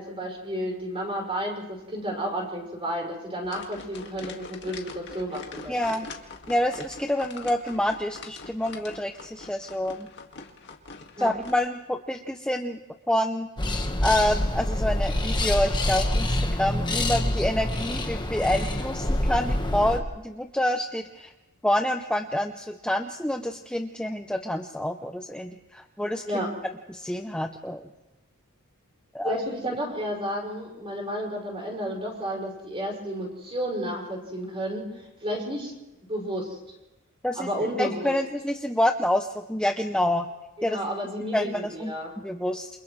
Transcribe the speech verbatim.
zum Beispiel die Mama weint, dass das Kind dann auch anfängt zu weinen, dass sie dann nachvollziehen können, dass es eine blöde Situation war. Ja, ja das, das geht auch irgendwie automatisch, die Stimmung überträgt sich ja so. Da habe ich mal ein Bild gesehen von, äh, also so ein Video, ich glaube auf Instagram, wie man die Energie beeinflussen kann. Die Frau, die Mutter steht vorne und fängt an zu tanzen und das Kind hier hinter tanzt auch oder so ähnlich, obwohl das Kind ja. gar nicht gesehen hat. Vielleicht würde ich dann doch eher sagen, meine Meinung dort aber ändern und doch sagen, dass die ersten Emotionen nachvollziehen können, vielleicht nicht bewusst, das aber ist, unbewusst. Vielleicht können sie es nicht in Worten ausdrücken, ja genau. Ja, das ja, aber ist halt man das unbewusst.